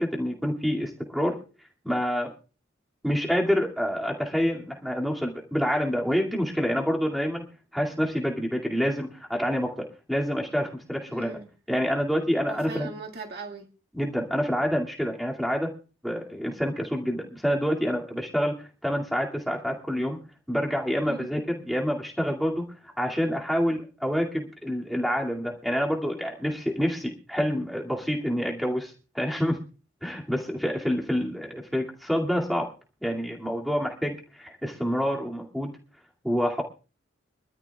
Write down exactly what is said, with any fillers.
إن يكون في استقرار. ما مش قادر آه، اتخيل ان احنا هنوصل ب- بالعالم ده، وهي دي المشكله. انا برضو دايما حاسس نفسي بجري بجري، لازم اتعلم اكتر، لازم اشتغل خمسة آلاف شغلانه. امم يعني انا دلوقتي هو انا انا في فعلا الع- متعب قوي. جدا. انا في العاده مش كده، يعني أنا في العاده ب- انسان كسول جدا، بس انا دلوقتي انا بشتغل ثماني ساعات تسع ساعات كل يوم، برجع يا اما امم بذاكر يا اما بشتغل برضو عشان احاول اواكب ال- العالم ده. يعني انا برضو نفسي نفسي حلم بسيط اني اتجوز بس في في ال- في ال- في الاقتصاد ده صعب، يعني الموضوع محتاج استمرار ومجهود وح-